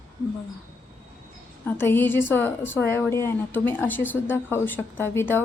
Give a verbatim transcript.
बघा, आता ही जी सो सोयावडी आहे ना, तुम्ही अशी सुद्धा खाऊ शकता विदाऊट